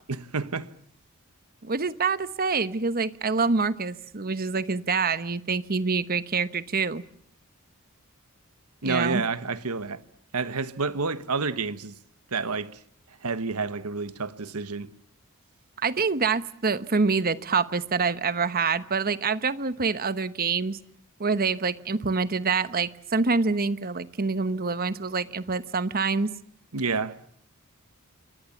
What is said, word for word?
Which is bad to say because, like, I love Marcus, which is like his dad, and you think he'd be a great character too. You no, know? yeah, I, I feel that. Has but what like other games is that like have you had like a really tough decision? I think that's the for me the toughest that I've ever had. But like I've definitely played other games where they've like implemented that. Like sometimes I think uh, like Kingdom Deliverance was like implemented sometimes. Yeah.